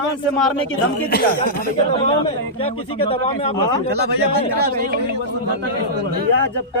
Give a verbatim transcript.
जान से मारने की धमकी दिया है। क्या किसी के दबाव में आप भैया जब